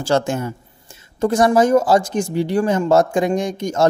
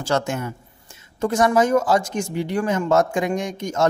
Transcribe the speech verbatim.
चाहते हैं। तो किसान भाइयों, आज की इस वीडियो में हम बात करेंगे कि